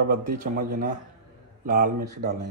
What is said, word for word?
बत्ती चम्मच ना लाल मिर्च डालें।